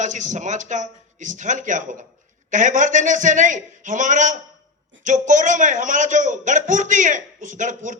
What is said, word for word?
समाज का स्थान क्या होगा। कहे भर देने से नहीं, हमारा जो कोरम है, हमारा जो गणपूर्ति है, उस गणपूर्ति